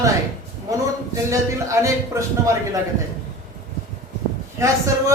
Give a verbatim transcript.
म्हणून जिल्ह्यातील अनेक प्रश्न मार्गी लागत आहेत. ह्या सर्व